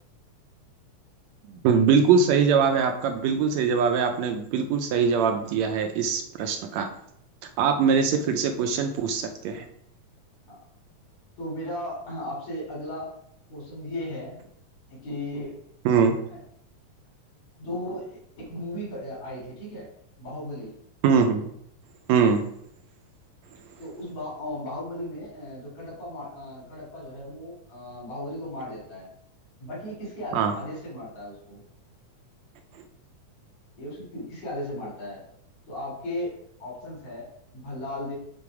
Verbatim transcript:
बिल्कुल सही जवाब है आपका, बिल्कुल सही जवाब है, आपने बिल्कुल सही जवाब दिया है इस प्रश्न का। आप मेरे से फिर से क्वेश्चन पूछ सकते हैं। तो मेरा आपसे अगला क्वेश्चन ये है कि हम्म। जो एक मूवी आई थी, ठीक है, बाहुबली। हम्म। हम्म। तो उस बा, अ, बाहुबली में अ, जो कटप्पा मा- अ, कटप्पा जो है वो अ, बाहुबली को मार देता है, बट ये किसके आदे, हाँ। आदेश से मारता है उसको? ये उसको कि- किसके आदेश से मारता है? तो आपके ऑप्शंस है: भल्लाल